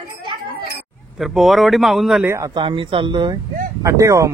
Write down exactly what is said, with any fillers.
तर पोवारवाडी मागून झाले, आता आम्ही चाललोय आटेगाव.